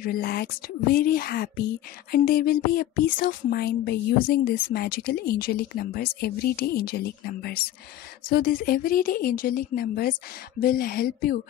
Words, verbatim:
relaxed, very happy, and there will be a peace of mind by using this magical angelic numbers, everyday angelic numbers. So these everyday angelic numbers will help you